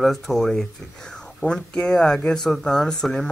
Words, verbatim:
थोड़े थे। उनके आगे सुल्तान सुलेमान